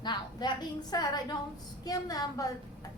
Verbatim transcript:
Now, that being said, I don't skim them, but